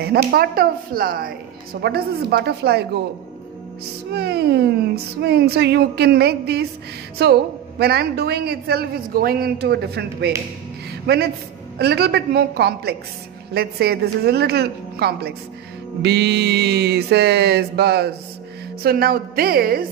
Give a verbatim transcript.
And a butterfly. So what does this butterfly go? Swing, swing. So you can make these. So when I'm doing itself, it's going into a different way. When it's a little bit more complex, let's say this is a little complex. Bee says buzz. So now this